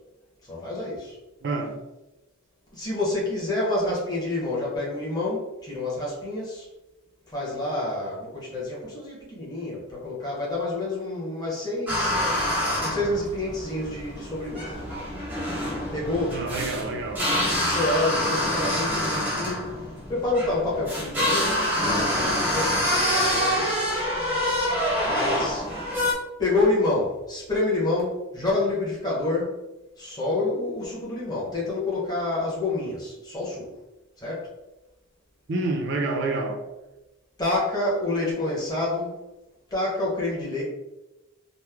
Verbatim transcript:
Só faz isso. Hum. Se você quiser umas raspinhas de limão, já pega um limão, tira umas raspinhas, faz lá uma quantidadezinha, uma porçãozinha pequenininha para colocar, vai dar mais ou menos um, umas seis, uns seis recipientezinhos de, de sobremesa. Pegou? Legal, legal. Prepara um papel. Pegou o limão, espreme o limão, joga no liquidificador, só o, o suco do limão, tentando colocar as gominhas, só o suco, certo? Hum, legal, legal. Taca o leite condensado, taca o creme de leite,